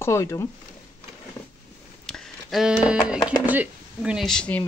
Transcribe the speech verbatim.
koydum. Ee, ikinci güneşliğimi